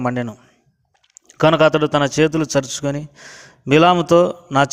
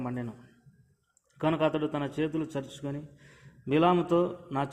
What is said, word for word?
మండెను. కనుక అతడు తన చేతులు చరుచుకొని బిలాముతో, నా